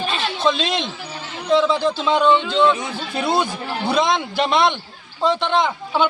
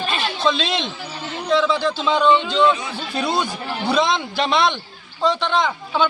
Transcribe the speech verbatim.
খলিল এর বাদে তোমার ওই যে ফিরোজ বুরান জামাল ও তারা আমার